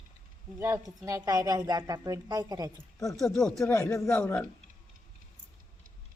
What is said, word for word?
जाऊच नाही काय राहिलं आता पण काय करायचं. फक्त दोस्त राहिलेत गावरान.